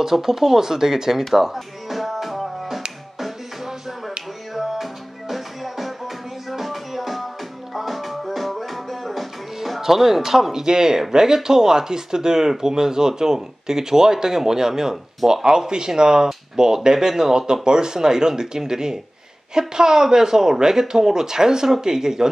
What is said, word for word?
저 퍼포먼스 되게 재밌다. 저는 참 이게 레게톤 아티스트들 보면서 좀 되게 좋아했던 게 뭐냐면 뭐 아웃핏이나 뭐 내뱉는 어떤 벌스나 이런 느낌들이 힙합에서 레게톤으로 자연스럽게 이게 연